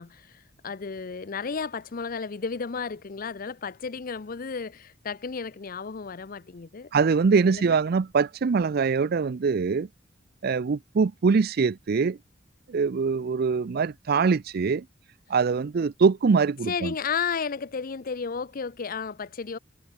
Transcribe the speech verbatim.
அது நெறையா பச்சை மொளகால விதவிதமா இருக்குங்களா, அதனால பச்சடிங்கிறம்போது டக்குன்னு எனக்கு ஞாபகம் வர மாட்டேங்குது. அது வந்து என்ன அதனா செய்வாங்கன்னா, பச்சை மிளகாயோட வந்து அ உப்பு, புளி சேர்த்து அ ஒ ஒரு மாரி தாளிச்சு, அத வந்து தொக்கு மாரி குடுப்பாங்க. சரிங்க. ஆ எனக்கு தெரியும், தெரியும். Okay, okay. ஆ பச்சடி.